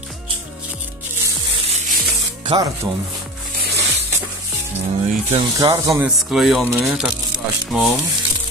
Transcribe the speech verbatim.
karton. I ten karton jest sklejony taką taśmą.